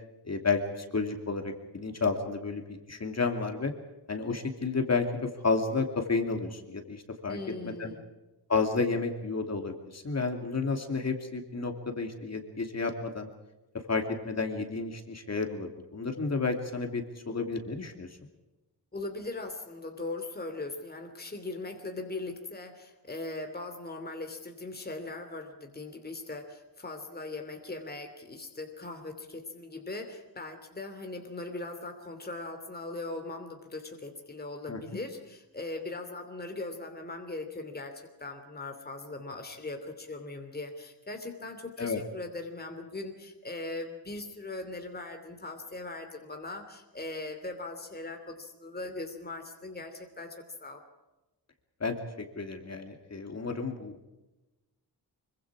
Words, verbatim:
eee, belki psikolojik olarak bilinçaltında böyle bir düşüncen var ve, hani, o şekilde belki de fazla kafein alıyorsun ya da, işte, fark etmeden Hımm. fazla yemek yiyor da olabilirsin ve, hani, bunların aslında hepsi bir noktada, işte, ya gece yatmadan ya fark etmeden yediğin, içtiğin şeyler olabilir. Bunların da belki sana bir etkisi olabilir. Ne düşünüyorsun? Olabilir aslında, doğru söylüyorsun. Yani kışa girmekle de birlikte, eee, bazı normalleştirdiğim şeyler var. Dediğin gibi, işte, fazla yemek yemek, işte, kahve tüketimi gibi. Belki de, hani, bunları biraz daha kontrol altına alıyor olmam da burada çok etkili Hı hı. olabilir. Eee, biraz daha bunları gözlemlemem gerekiyor. Hani, gerçekten bunlar fazla mı, aşırıya kaçıyor muyum diye. Gerçekten çok Evet. teşekkür ederim. Yani bugün, eee, bir sürü öneri verdin, tavsiye verdin bana. Eee, ve bazı şeyler konusunda da gözümü açtın. Gerçekten çok sağ ol. Ben teşekkür ederim. Yani, eee, umarım bu